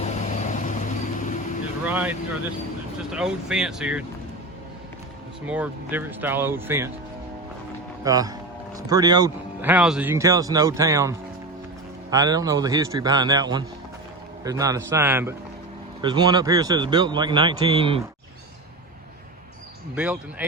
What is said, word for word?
Just right, or this it's just an old fence here. It's more different style old fence. Uh, some pretty old houses. You can tell it's an old town. I don't know the history behind that one. There's not a sign, but there's one up here that says built in like nineteen, built in